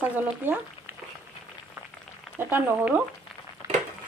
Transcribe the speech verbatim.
জলকীয়া, এটা নহৰু,